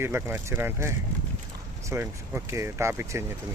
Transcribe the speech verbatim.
వీళ్ళకి నచ్చిరంటే అసలు okay topic change అవుతుంది.